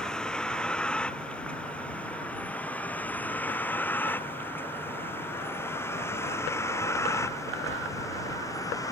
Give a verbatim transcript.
(no speech)